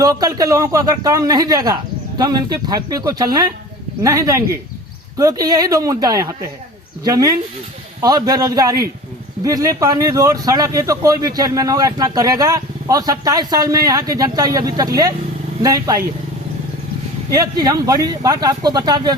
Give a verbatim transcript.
Local के लोगों को अगर काम नहीं देगा तो हम इनकी फैक्ट्री को चलने नहीं देंगे, क्योंकि यही दो मुद्दा यहाँ पे है, जमीन और बेरोजगारी। बिजली, पानी, रोड, सड़क, ये तो कोई भी चेयरमैन होगा इतना करेगा, और सत्ताईस साल में यहाँ की जनता ये अभी तक ले नहीं पाई है। एक चीज हम बड़ी बात आपको बता दे